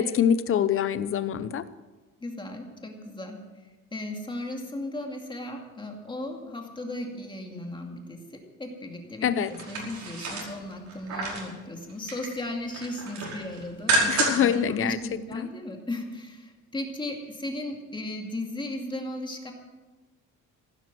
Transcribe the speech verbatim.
Etkinlik de oluyor aynı zamanda. Güzel, çok güzel. Eee, sonrasında mesela, eee, o haftada yayınlanan bir dizi. Hep birlikte Evet. videosunu izliyorsunuz, onun hakkında yorum yapıyorsunuz, sosyalleşiyorsunuz bir arada. Öyle Çok hoş gerçekten. değil mi? Peki senin, eee, dizi izleme alışkan